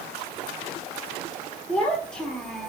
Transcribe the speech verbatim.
Your turn.